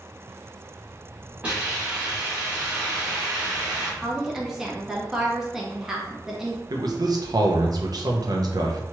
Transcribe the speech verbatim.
It was this tolerance which sometimes got